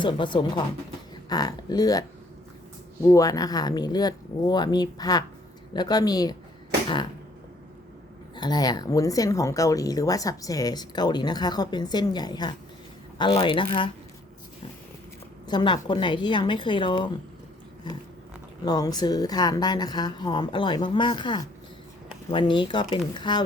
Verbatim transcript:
ส่วนผสมของอ่าเลือดวัวนะคะมีเลือดวัวมีผักแล้วก็มีอ่าอะไรอ่ะวุ้นเส้นของเกาหลีหรือว่าฉับแฉเกาหลีนะคะเขาเป็นเส้นใหญ่ค่ะอร่อยนะคะสำหรับคนไหนที่ยังไม่เคยลองลองซื้อทานได้นะคะหอมอร่อยมากๆค่ะวันนี้ก็เป็นข้าว